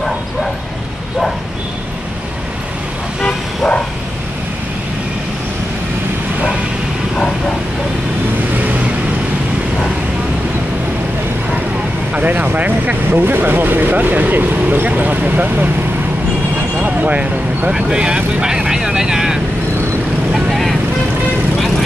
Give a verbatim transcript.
Ở đây họ bán các đủ các loại hộp ngày Tết nha anh chị, đủ các loại hộp ngày Tết luôn. Đó hộp quà rồi ngày Tết. Anh Duy à, Duy bán cái nãy ở đây nè.